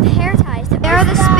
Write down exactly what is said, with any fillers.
hair ties. There are the